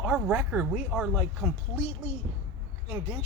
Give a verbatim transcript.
our record, we are like completely indentured.